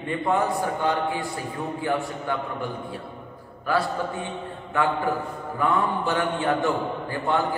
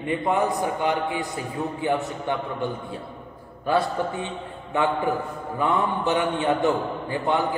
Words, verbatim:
नेपाल सरकार के सहयोग की आवश्यकता पर बल दिया। राष्ट्रपति डॉक्टर रामवरण यादव नेपाल के